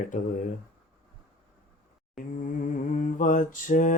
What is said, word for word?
കേട്ടത് വച